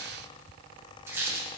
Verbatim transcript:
(no speech)